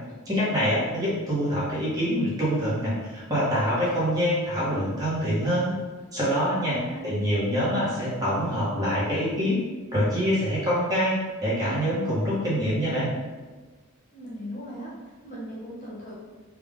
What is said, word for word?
Cái cách này á, nó giúp thu thập cái ý kiến được trung thực nè và tạo cái không gian thảo luận thân thiện hơn. Sau đó nha, thì nhiều nhóm á, sẽ tổng hợp lại cái ý kiến rồi chia sẻ công khai để cả nhóm cùng rút kinh nghiệm nha bạn. Mình hiểu rồi á, mình thì cũng từng thử